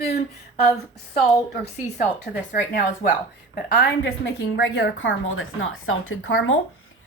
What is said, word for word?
spoon of salt or sea salt to this right now as well. But I'm just making regular caramel that's not salted caramel.